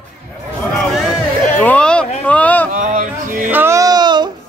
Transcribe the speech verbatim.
Oh, oh, oh,